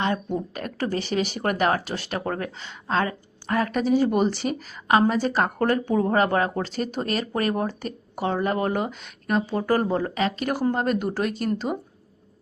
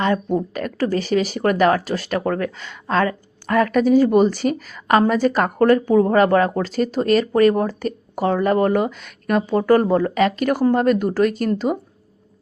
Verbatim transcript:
আর পুরটা একটু বেশি বেশি করে দেওয়ার চেষ্টা করবে। আর আর একটা জিনিস বলছি, আমরা যে কাঁকরোলের পুর ভরা বড়া করছি, তো এর পরিবর্তে করলা বলো কিংবা পটল বলো একই রকমভাবে দুটোই কিন্তু